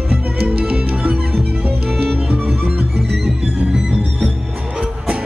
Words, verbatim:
(no speech)